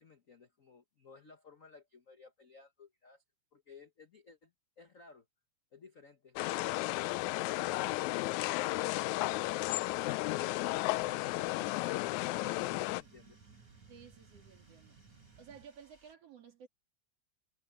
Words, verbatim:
¿Sí me entiendes? Como no es la forma en la que yo me vería peleando ni nada, porque es, es, es, es raro, es diferente. Sí, sí, sí, sí, entiendo. O sea, yo pensé que era como una especie